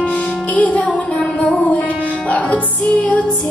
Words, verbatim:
Even when I'm away, I would see you.